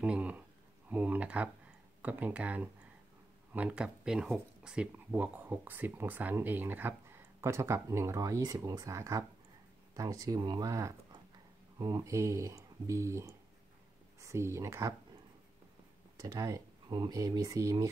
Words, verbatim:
หนึ่งมุมนะครับก็เป็นการเหมือนกับเป็นหกสิบบวกหกสิบองศานั่นเองนะครับก็เท่ากับหนึ่งร้อยยี่สิบองศาครับตั้งชื่อมุมว่ามุม A B C นะครับจะได้มุม A B C มี